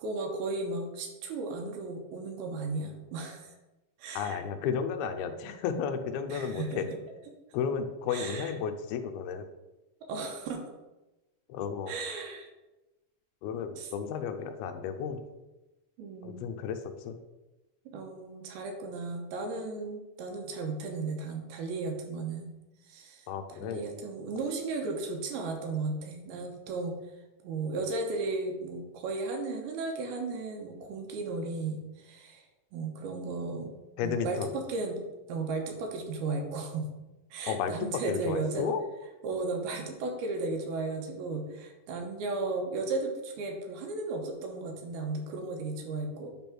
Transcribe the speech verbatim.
그거 막 거의 막 십 초 안으로 오는 거 아니야? 아, 아니야. 그 정도는 아니었지. 그 정도는 못해. 그러면 거의 우사인 볼트지, 그거는. 어, 뭐, 그러면 넘사벽이라서 안 되고, 아무튼 음, 그랬었어. 어, 잘했구나. 나는, 나는 잘 못했는데, 다, 달리기 같은 거는. 아, 그래. 달리기 같은 운동신경이 그렇게 좋지는 않았던 것 같아. 나는 보통, 뭐, 여자애들이 뭐 거의 하는, 흔하게 하는 뭐 공기놀이, 뭐 그런 거, 배드민턴. 말뚝박기, 어, 말뚝박기 좀 좋아했고. 어, 말뚝박기를 남자애들, 여자, 좋아했어? 어, 나 말뚝박기를 되게 좋아해가지고, 남녀, 여자들 중에 별로 하는 애는 없었던 것 같은데, 아무튼 그런 거 되게 좋아했고.